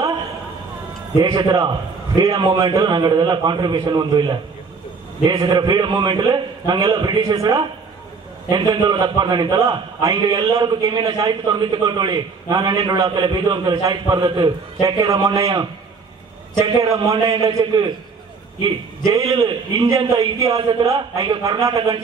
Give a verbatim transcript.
ದೇಶದ freedom movement ನಂಗೆಲ್ಲ contribution ಒಂದು ಇಲ್ಲ. ದೇಶದ ಫ್ರೀಡಮ್ ಮೂವ್ಮೆಂಟ್ ನಂಗೆಲ್ಲ ಬ್ರಿಟಿಷರ್ಸ್ ಎಂತೆಂತಲ್ಲ ತಪ್ಪಾರ್ದ ನಿಂತಲ್ಲ ಹಂಗೆ ಎಲ್ಲರಿಗೂ ಕೆಮ್ಮಿನ ಸಾಹಿತ್ಯ ತೊಂದಿತ್ತು ಕೊಟ್ಟೋಳಿ ನಾನು ಹಣ್ಣೆನ್ನುಳ್ಳ ಹಾಕಲೆ ಬೀದು ಅಂತ ಸಾಹಿತ್ಯ ಪರ್ದತ್ತು ಚಕ್ಕೆರ ಮೊಣ್ಣಯ್ಯ ಚಕ್ಕೆರ ಮೊಣ್ಣಯ್ಯ ಚೆಕ್ ಈ ಜೈಲು ಇಂಜಂತ ಇತಿಹಾಸದ ಹಂಗೆ ಕರ್ನಾಟಕ